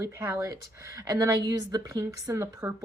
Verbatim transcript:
palette, and then I use the pinks and the purple